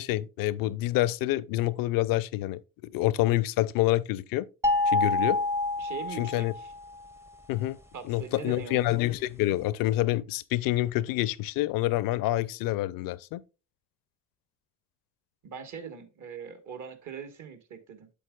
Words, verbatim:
şey, eee, bu dil dersleri bizim okulda biraz daha şey, hani, ı ortalama yükseltme olarak gözüküyor, şey görülüyor. Şeyi mi Çünkü, hani yüksek? Hı hı. Notla Kapsayacağı notu genelde yanında yüksek veriyorlar. Atıyorum mesela benim speaking'im kötü geçmişti. Ona rağmen A eksiyle verdim dersi. Ben şey dedim, eee, oranı kredisi mi yüksek dedim.